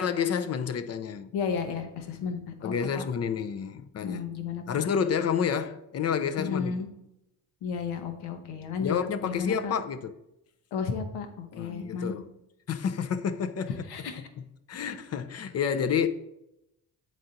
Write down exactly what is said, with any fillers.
lagi assessment ceritanya. Iya iya iya, assessment. Lagi oh, assessment ini banyak. Hmm, gimana? Harus nurut ya kamu ya. Ini lagi assessment. Iya hmm. iya oke oke. Lanjut. Jawabnya pakai siapa gitu. Oh siapa? Oke. Okay. Nah, gitu. Iya jadi